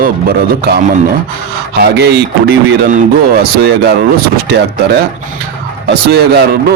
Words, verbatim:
ಬರೋದು ಕಾಮನ್ನು. ಹಾಗೆ ಈ ಕುಡಿ ವೀರನ್ಗೂ ಅಸೂಯೆಗಾರರು ಸೃಷ್ಟಿ ಆಗ್ತಾರೆ. ಅಸೂಯೆಗಾರರು